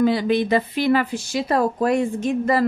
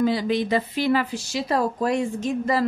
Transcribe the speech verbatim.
بيدفينا في الشتاء وكويس جدا